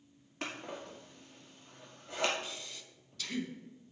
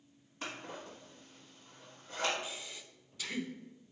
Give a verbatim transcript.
(no speech)